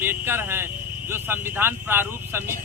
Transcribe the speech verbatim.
अम्बेडकर हैं, जो संविधान प्रारूप समिति